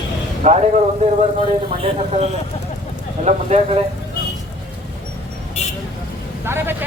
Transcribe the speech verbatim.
ಗಾಡಿಗಳು ಒಂದೇ ಇರಬಾರ್ದು ನೋಡಿ, ಇದು ಮಂಡ್ಯ ಸರ್ಕಲ್ ಎಲ್ಲ ಮುಂದೆ ಕಡೆ